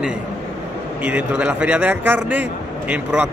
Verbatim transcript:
Y dentro de la Feria de la Carne, en Proa